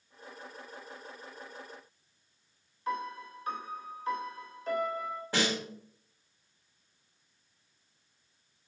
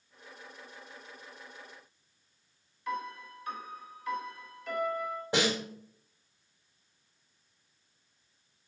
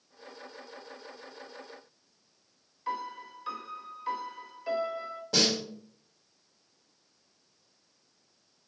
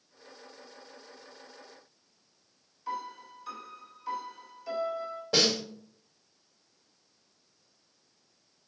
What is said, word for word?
(no speech)